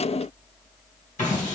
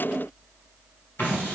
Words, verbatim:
(no speech)